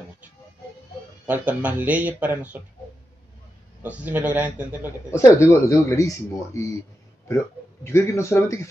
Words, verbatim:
mucho. Faltan más leyes para nosotros. No sé si me logras entender lo que te digo. O sea, lo tengo, lo tengo clarísimo. Y, pero yo creo que no solamente que